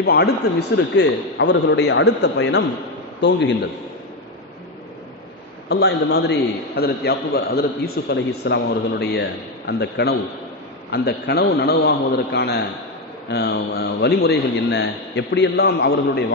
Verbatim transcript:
இப்போ அடுத்து மிஸ்ருக்கு அவர்களுடைய அடுத்த பயணம் துவங்குகின்றது. அல்லாஹ் இந்த மாதிரி ஹஜ்ரத் யாக்கூப் ஹஜ்ரத் யூசுப் அலைஹிஸ்ஸலாம் அவர்களுடைய அந்த கனவு அந்த கனவு நனவாகுவதற்கான வழிமுறைகள் என்ன, எப்படியெல்லாம் அவர்களுடைய